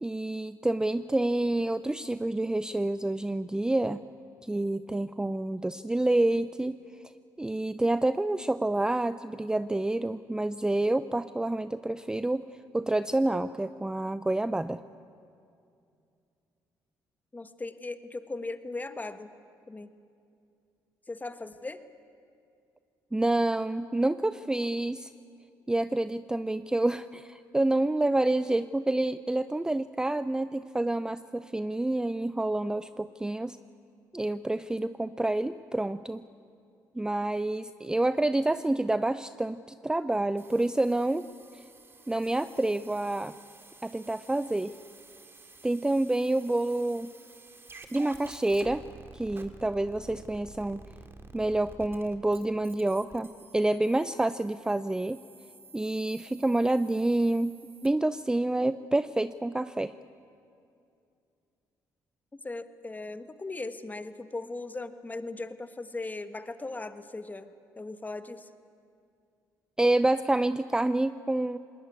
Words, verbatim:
E também tem outros tipos de recheios hoje em dia, que tem com doce de leite e tem até com chocolate, brigadeiro, mas eu particularmente eu prefiro o tradicional, que é com a goiabada. Nossa, tem e- o que eu comi era com goiabada também. Você sabe fazer? Não, nunca fiz. E acredito também que eu, eu não levaria jeito, porque ele, ele é tão delicado, né? Tem que fazer uma massa fininha e enrolando aos pouquinhos. Eu prefiro comprar ele pronto. Mas eu acredito assim que dá bastante trabalho. Por isso eu não, não me atrevo a, a tentar fazer. Tem também o bolo de macaxeira, que talvez vocês conheçam melhor como bolo de mandioca. Ele é bem mais fácil de fazer e fica molhadinho, bem docinho, é perfeito com café. Nossa, é, eu nunca comi esse, mas é que o povo usa mais mandioca para fazer bacatolada, ou seja, já ouviu falar disso? É basicamente carne com